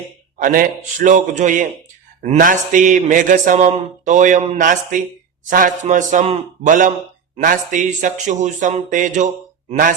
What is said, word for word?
અને શ્લોક જોઈએ. નાસ્તિ મેઘસમમ તોયમ નાસ્તિ સાત્મ સમ બલમ નાસ્તિ ચક્ષુઃ સમ તેજો નાસ્તિ